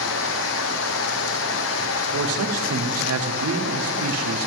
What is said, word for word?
For such teams as breed the species